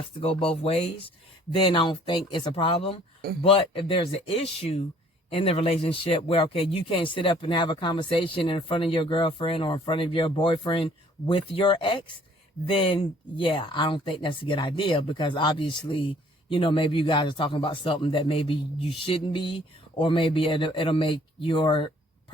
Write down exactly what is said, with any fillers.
to go both ways, then I don't think it's a problem. Mm-hmm. But if there's an issue in the relationship where, okay, you can't sit up and have a conversation in front of your girlfriend or in front of your boyfriend with your ex, then, yeah, I don't think that's a good idea, because obviously, you know, maybe you guys are talking about something that maybe you shouldn't be, or maybe it'll, it'll make your